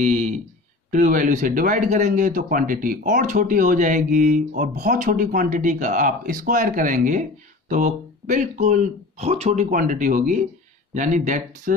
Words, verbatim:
true value से divide करेंगे तो क्वांटिटी और छोटी हो जाएगी, और बहुत छोटी क्वांटिटी का आप स्क्वायर करेंगे तो बिल्कुल बहुत छोटी क्वांटिटी होगी, यानी दैट्स